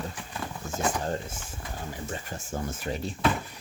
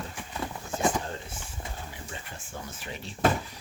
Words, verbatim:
It's just how it is. Uh, my breakfast is almost ready.